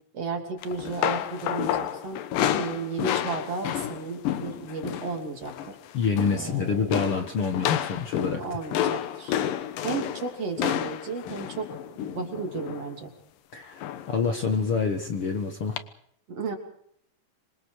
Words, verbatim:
Eğer teknolojiye ayak uyduramayacaksan yeni çağda senin yerin olmayacaktır. Yeni nesille de bir bağlantın olmayacak sonuç olarak da. Olmayacaktır. Hem çok heyecan verici hem çok vahim bir durum bence. Allah sonumuzu hayretsin diyelim o zaman.